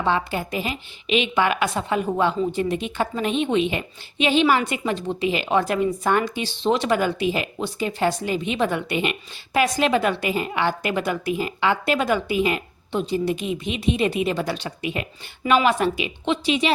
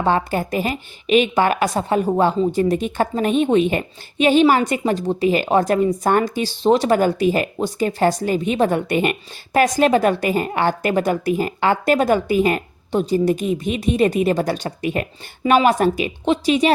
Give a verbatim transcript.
अब आप कहते हैं एक बार असफल हुआ हूँ, जिंदगी खत्म नहीं हुई है। यही मानसिक मजबूती है। और जब इंसान की सोच बदलती है, उसके फैसले भी बदलते हैं। फैसले बदलते हैं, आदतें बदलती हैं, आदतें बदलती हैं तो जिंदगी भी धीरे धीरे बदल सकती है। नौवां संकेत, कुछ चीज़ें